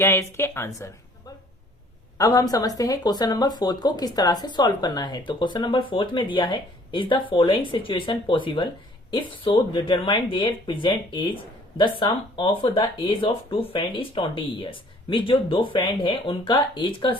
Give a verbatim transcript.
क्या है इसके आंसर। अब हम समझते हैं क्वेश्चन नंबर फोर्थ को किस तरह से सॉल्व करना है। तो क्वेश्चन नंबर फोर्थ में दिया है, is the following situation possible, if so determine there present as, the some of the age of to friend is twenty years. Mean जो दो फ्रेंड है उनका एज का